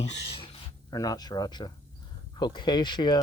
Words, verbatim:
or not sriracha, Focaccia